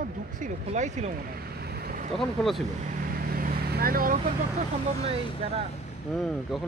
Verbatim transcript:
ঢুকছিল, খোলাই ছিল মনে হয়। তখন খোলা ছিল, নাহলে অবস্থান করতে সম্ভব না এই যারা হুম কখন